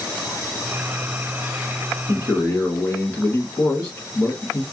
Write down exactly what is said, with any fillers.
I'm sure you're wading to the deep forest, but